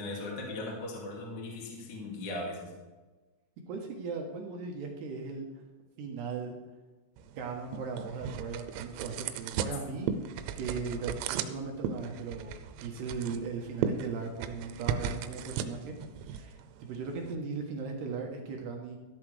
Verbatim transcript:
Me suerte pillar las cosas, por eso es muy difícil sin guía a veces. ¿Y cuál sería, cuál vos dirías que es el final canon para vos de acuerdo a cómo jugaste el juego? Para mí, que últimamente una vez que lo hice el, el final estelar, porque no estaba como personaje, tipo, yo lo que entendí del final estelar es que Rani